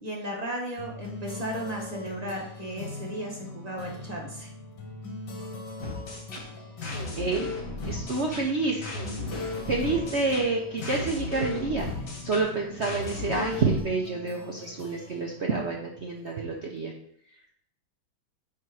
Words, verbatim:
y en la radio empezaron a celebrar que ese día se jugaba el chance. Él estuvo feliz, feliz de que ya se llegara el día. Solo pensaba en ese ángel bello de ojos azules que lo esperaba en la tienda de lotería.